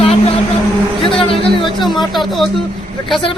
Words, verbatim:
ఆపు ఆపు కింద వచ్చి మాట్లాడుతూ వద్దు కసరి